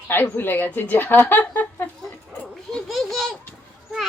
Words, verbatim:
খাই ভুলে গেছে যা